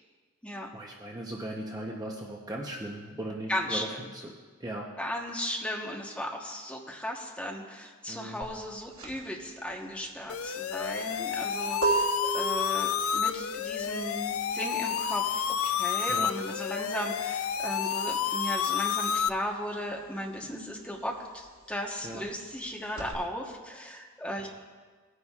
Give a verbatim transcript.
Ja. Oh, ich meine sogar in Italien war es doch auch ganz schlimm, oder nicht? Ganz War das schlimm. nicht so? Ja. Ganz schlimm und es war auch so krass dann zu Mhm. Hause so übelst eingesperrt zu sein. Also, äh, mit diesem Ding im Kopf: „Okay“ Ja. und so langsam, ähm, wurde mir so langsam klar wurde: „Mein Business ist gerockt, das Ja. löst sich hier grade auf.“ Äh, ich